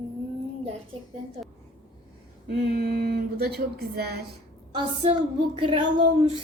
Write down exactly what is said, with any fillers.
Hmm, gerçekten çok. Hmm, bu da çok güzel. Asıl bu kral olmuş.